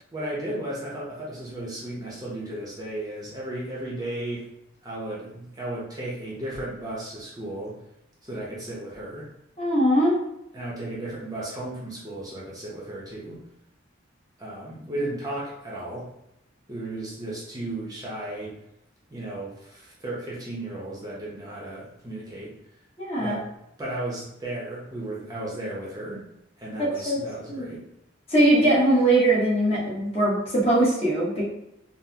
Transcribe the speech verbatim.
What I did was, I thought, I thought this was really sweet, and I still do to this day, is every every day I would I would take a different bus to school so that I could sit with her. Aww. And I would take a different bus home from school so I could sit with her too. Um, we didn't talk at all. We were just, just two shy, you know, fifteen-year-olds that didn't know how to communicate. Yeah. Um, but I was there. We were. I was there with her, and that That's was so that was great. So you'd get home later than you met, were supposed to. Be-